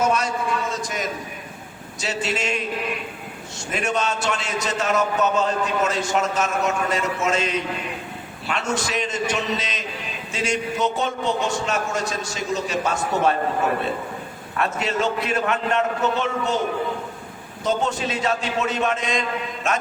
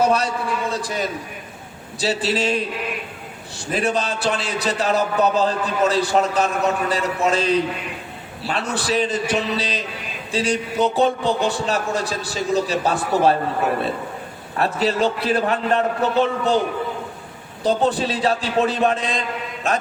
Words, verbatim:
সভায় তিনি বলেছেন যে তিনি নির্বাচনে জেতার অব্যবহিত পরে সরকার গঠনের পরে মানুষের জন্য তিনি প্রকল্প ঘোষণা করেছেন, সেগুলোকে বাস্তবায়ন করবেন। আজকে লক্ষ্মীর ভান্ডার প্রকল্প তপশিলি জাতি পরিবারের